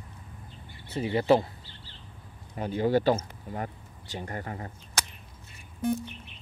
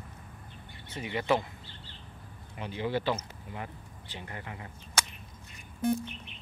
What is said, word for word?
这里有个洞，哦，有一个洞，我把它剪开看看。